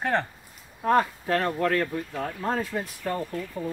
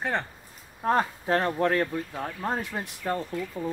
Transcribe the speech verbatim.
Ah, don't worry about that. Management's still hopeful.